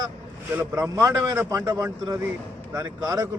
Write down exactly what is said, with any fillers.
చాలా బ్రహ్మాండమైన పంట పండుతున్నది. దానికి కారకులు